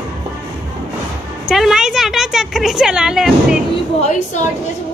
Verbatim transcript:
चल माई जाटा चक्री चला ले अपने भाई शॉर्ट में